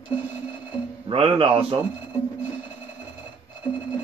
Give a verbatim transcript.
Running awesome.